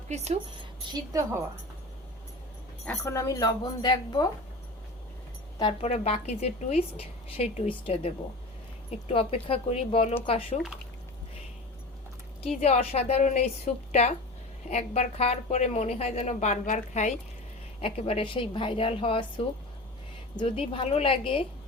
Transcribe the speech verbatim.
কিছু সিদ্ধ হওয়া। এখন আমি লবণ দেখব, তারপরে বাকি যে টুইস্ট সেই টুইস্টটা দেব। একটু অপেক্ষা করি বলক আসুক। কি যে অসাধারণ এই স্যুপটা, একবার খাওয়ার পরে মনে হয় যেন বারবার খাই। একেবারে সেই ভাইরাল হওয়া স্যুপ। যদি ভালো লাগে